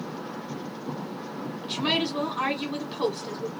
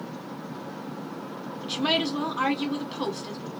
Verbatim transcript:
She might as well argue with a post as with